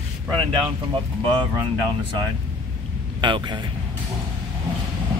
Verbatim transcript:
Running down from up above, running down the side. Okay.